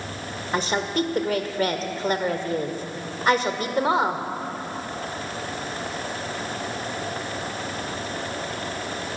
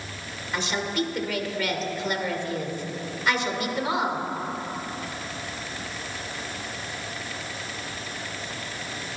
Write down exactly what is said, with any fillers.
I shall beat the great Fred, clever as he is. I shall beat them all.